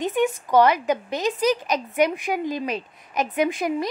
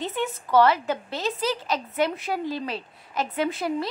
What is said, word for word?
This is called the basic exemption limit. Exemption means